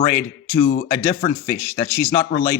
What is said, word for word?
bread to a different fish that she's not related